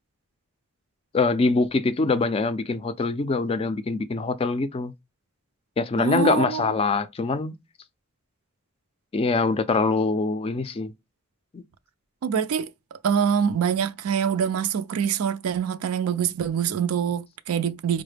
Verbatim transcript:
Eh, di Bukit itu udah banyak yang bikin hotel juga, udah ada yang bikin-bikin hotel gitu. Ya sebenarnya nggak Oh, masalah, cuman ya udah terlalu ini sih. oh berarti em, banyak kayak udah masuk resort dan hotel yang bagus-bagus untuk kayak di, di